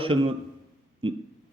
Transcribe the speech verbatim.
Cumhurbaşkanı